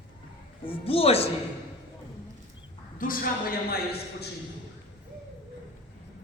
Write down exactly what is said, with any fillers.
В Бозі душа моя має спочинок.